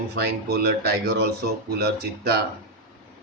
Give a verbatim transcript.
find polar tiger also, polar cheetah.